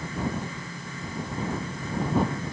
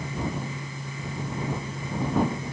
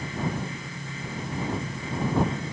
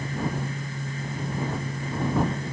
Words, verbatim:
(no speech)